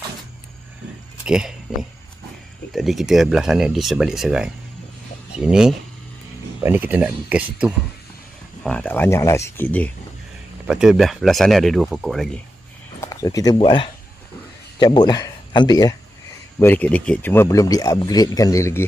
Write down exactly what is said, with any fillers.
Okey, ni. Tadi kita belah sana di sebalik serai. Sini. Lepas ni kita nak ke situ. Ha, tak banyak lah, sikit je. Lepas tu belah, belah sana ada dua pokok lagi. So kita buat lah. Cabut lah. Ambil lah. Berdikit-dikit. Cuma belum di-upgrade kan dia lagi.